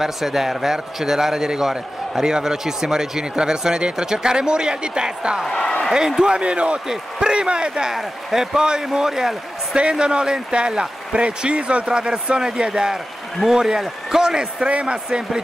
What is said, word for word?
verso Eder, vertice dell'area di rigore, arriva velocissimo Regini, traversone dentro a cercare Muriel di testa e in due minuti prima Eder e poi Muriel stendono lentella, preciso il traversone di Eder, Muriel con estrema semplicità